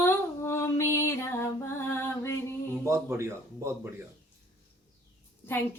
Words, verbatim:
ओ मेरा बाबरी। बहुत बढ़िया, बहुत बढ़िया, थैंक यू।